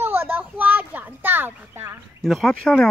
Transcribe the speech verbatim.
我的花长大不大？你的花漂亮。